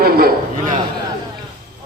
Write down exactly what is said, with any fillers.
বলবো